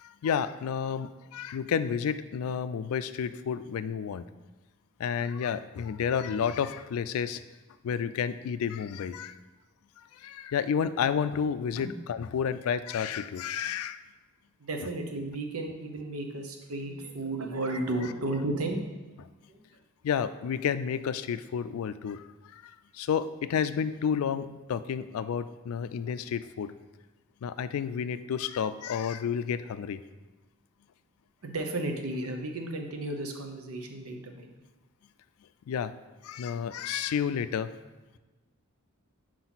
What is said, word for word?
Yeah, no, you can visit no, Mumbai street food when you want, and yeah, eh, there are a lot of places where you can eat in Mumbai. Yeah, even I want to visit Kanpur and try chaat with you. Definitely, we can even make a street food world tour, don't you think? Yeah, we can make a street food world tour. So it has been too long talking about no, Indian street food. Now I think we need to stop or we will get hungry. Definitely, uh, we can continue this conversation later, maybe. Yeah, no, see you later.